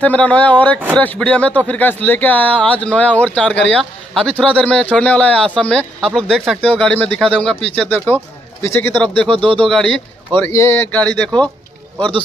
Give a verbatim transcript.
मेरा नया और एक फ्रेश वीडियो में। तो फिर गाइस लेके आया आज नया और चार गाड़ियाँ। अभी थोड़ा देर में छोड़ने वाला है आसाम में। आप लोग देख सकते हो, गाड़ी में दिखा दूंगा। पीछे देखो, पीछे की तरफ देखो, दो दो गाड़ी, और ये एक गाड़ी देखो, और